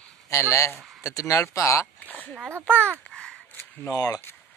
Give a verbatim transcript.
ਐ ਲੈ ਤੇ ਤੂੰ ਨਾਲ ਪਾ ਨਾਲ ਪਾ ਨਾਲ